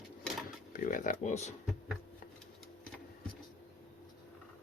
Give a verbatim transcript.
be where that was.